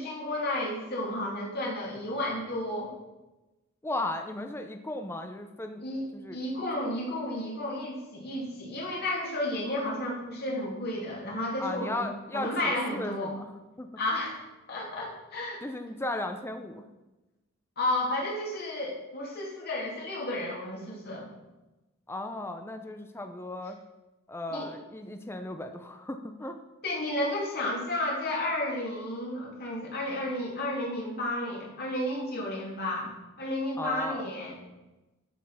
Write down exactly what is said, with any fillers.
新锅那一次，我们好像赚了一万多，哇，你们是一共吗？就是分，就一是一共一共一共一起一起，因为那个时候盐酿好像不是很贵的，然后但是啊，你我们我要要们卖了很几次是多吗？啊。就是你赚两千五。啊，反正就是不是四个人，是六个人，我们宿舍。哦，那就是差不多，呃，你一一千六百多。对，你能够想象在二零，我看一下，二零二零二零零八年，二零零九年吧，二零零八哦，年，